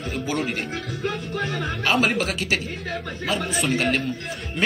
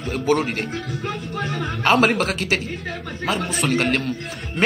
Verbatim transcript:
bolo di de amali baka kitedi mari bu son ngallem